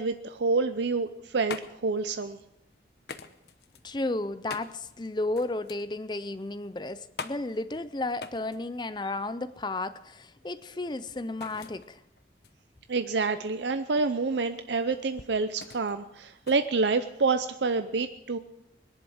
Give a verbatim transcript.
with whole view felt wholesome. True, that slow rotating the evening breeze, the little la- turning and around the park, it feels cinematic. Exactly, and for a moment everything felt calm, like life paused for a bit to